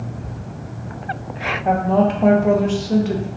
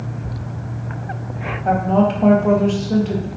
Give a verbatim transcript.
Have not my brothers sinned